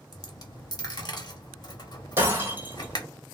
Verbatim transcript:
(no speech)